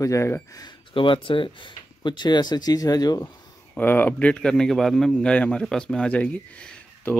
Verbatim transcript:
हो जाएगा। उसके बाद से कुछ ऐसी चीज़ है जो अपडेट करने के बाद में गाय हमारे पास में आ जाएगी। तो